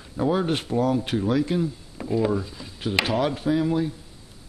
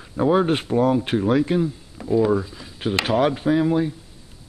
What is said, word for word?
Now, where does this belong to Lincoln or to the Todd family?